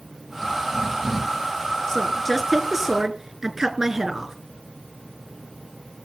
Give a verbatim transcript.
So just take the sword and cut my head off.